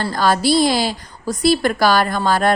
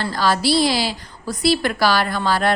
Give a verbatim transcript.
आदि हैं, उसी प्रकार हमारा